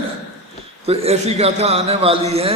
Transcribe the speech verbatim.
तो ऐसी गाथा आने वाली है।